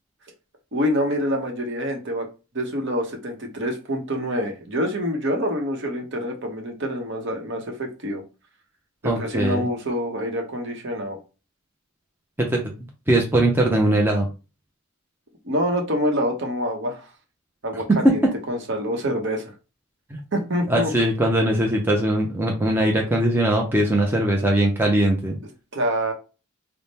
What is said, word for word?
Uy, no, mire, la mayoría de gente va de su lado setenta y tres punto nueve. Yo sí, yo no renuncio al internet, para mí el internet es más, más efectivo. Yo Ok. casi no uso aire acondicionado. ¿Qué te pides por internet un helado? No, no tomo helado, tomo agua. Agua caliente con sal o cerveza. Así, cuando necesitas un, un, un aire acondicionado, pides una cerveza bien caliente. Claro.